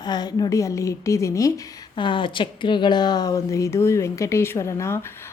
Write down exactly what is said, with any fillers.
ನೋಡಿ ಅಲ್ಲಿ ಇಟ್ಟಿದ್ದೀನಿ ಚಕ್ರಗಳ ಒಂದು ಇದು ವೆಂಕಟೇಶ್ವರನ